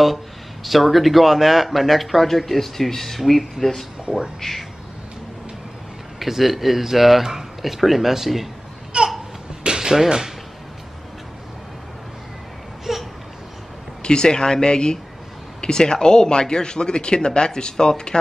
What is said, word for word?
So we're good to go on that. My next project is to sweep this porch, because it is uh, it's pretty messy. So yeah. Can you say hi, Maggie? Can you say hi? Oh my gosh, look at the kid in the back that just fell off the couch.